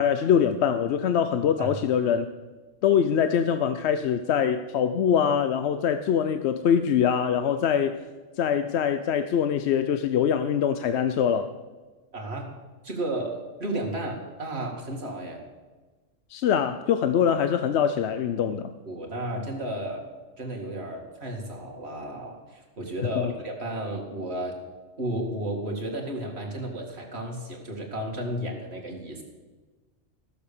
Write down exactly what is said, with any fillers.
大概是六点半，我就看到很多早起的人都已经在健身房开始在跑步啊，然后在做那个推举啊，然后在在在在做那些就是有氧运动、踩单车了。啊，这个六点半啊，很早哎。是啊，就很多人还是很早起来运动的。我那真的真的有点儿太早了，我觉得六点半我我我我觉得六点半真的我才刚醒，就是刚睁眼的那个意思。